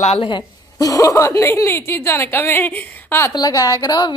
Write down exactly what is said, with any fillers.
लाल है और नई नई चीज जाने का मैं हाथ लगाया करो।